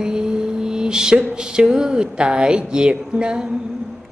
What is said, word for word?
Xuất xứ tại Việt Nam,